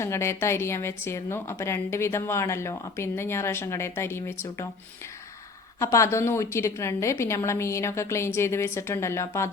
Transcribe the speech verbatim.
Ration കടയത്തെ അരി ഞാൻ വെച്ചിരുന്നു. അപ്പോൾ രണ്ട് വിധം വേണമല്ലോ. അപ്പോൾ ഇന്ന് ഞാൻ റേഷൻ കടയത്തെ അരിയും വെച്ചു കേട്ടോ. അപ്പോൾ അതൊന്ന് ഊറ്റിയെടുക്കുന്നുണ്ട്. പിന്നെ നമ്മളെ മീനൊക്കെ ക്ലീൻ ചെയ്ത് വെച്ചിട്ടുണ്ടല്ലോ. അപ്പോൾ